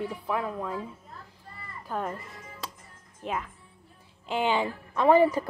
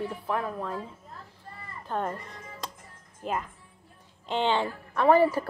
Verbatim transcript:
be the final one, cause yeah. And I wanted to